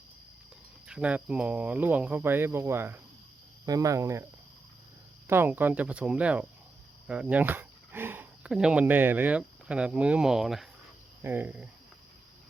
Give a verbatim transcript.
ขนาดหมอล่วงเข้าไปบอกว่าแม่มั่งเนี่ยต้องก่อนจะผสมแล้วยังก็ยังมันแน่เลยครับขนาดมือหมอนะเออ